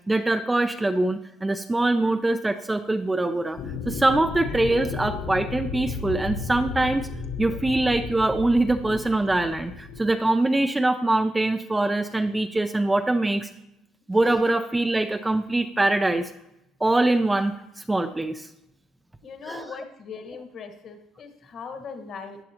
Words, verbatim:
the turquoise lagoon, and the small motors that circle Bora Bora. So some of the trails are quiet and peaceful, and sometimes you feel like you are only the person on the island. So the combination of mountains, forest, and beaches and water makes Bora Bora feel like a complete paradise, all in one small place. You know what's really impressive is how the line